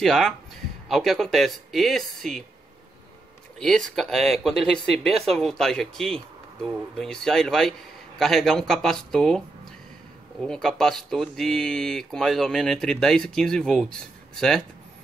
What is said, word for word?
ao que acontece, esse, esse é, quando ele receber essa voltagem aqui do, do iniciar, ele vai carregar um capacitor, um capacitor de com mais ou menos entre dez e quinze volts, certo?